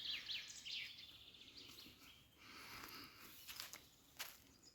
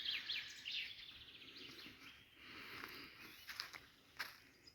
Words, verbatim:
(no speech)